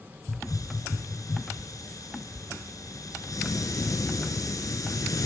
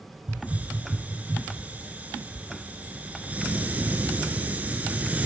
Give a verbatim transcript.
(no speech)